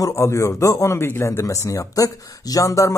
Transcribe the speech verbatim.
alıyordu. Onun bilgilendirmesini yaptık. Jandarma